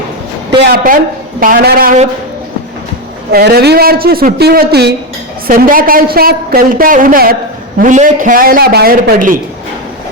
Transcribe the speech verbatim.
ते आपण पाहणार आहोत. रविवारची सुट्टी होती. संध्याकाळच्या कलत्या उन्हात मुले खेळायला बाहेर पडली.